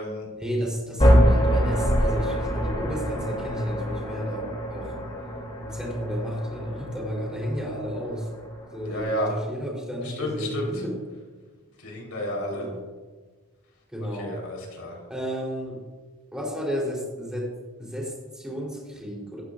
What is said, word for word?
Ähm, ne, das das man ist also, ich die Bundeskanzler kenne ich natürlich, wer da auch im Zentrum der Macht drin, ne? Da war da hängen ja alle aus. So, Ja, die ja. Recherchieren habe ich da nicht Stimmt, gesehen. stimmt. Die hingen da ja alle. Okay, Genau. alles klar. Ähm, was war der Ses Set Sessionskrieg oder